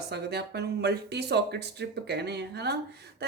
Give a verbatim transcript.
ਸਕਦੇ ਆਪਾਂ ਨੂੰ ਮਲਟੀ ਸੌਕਟ ਸਟ੍ਰਿਪ ਕਹਿੰਦੇ ਆ ਹਨਾ। ਤਾਂ